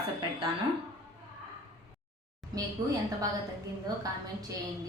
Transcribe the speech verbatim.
పెడతాను. మీకు ఎంత బాగా తగ్గిందో కామెంట్ చేయండి.